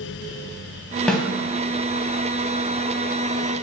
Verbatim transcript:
(no speech)